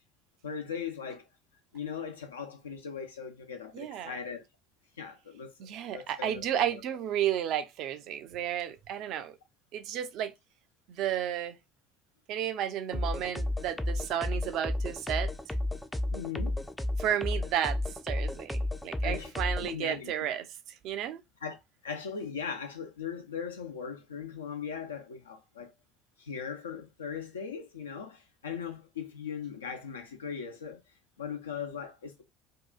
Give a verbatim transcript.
Thursday is like, you know, it's about to finish the week, so you get a bit Yeah. excited. Yeah, th- that's Yeah, that's I, I do I do really like Thursdays. They're, I don't know. It's just like the can you imagine the moment that the sun is about to set? Mhm. For me that's Thursday. Like I Actually, finally get to rest, you know? actually, yeah, actually, there's there's a word here in Colombia that we have like here for Thursdays. You know, I don't know if you guys in Mexico use it, but because like it's